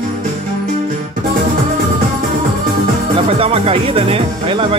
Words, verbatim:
Ela vai dar uma caída, né? Aí ela vai